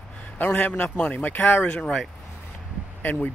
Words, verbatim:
I don't have enough money. My car isn't right. And we